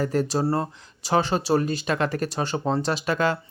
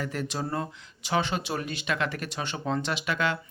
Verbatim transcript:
পঞ্চায়েতের জন্য ছশো চল্লিশ টাকা থেকে ছশো পঞ্চাশ টাকা,